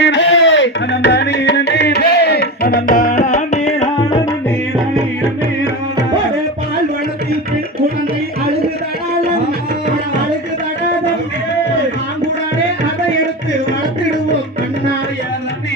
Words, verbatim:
பால் வளர்த்தி பெண் குழந்தை அழுகுதடா அழுகுதடா அதை எடுத்து வளர்த்திடுவோம் கண்ணாரியால்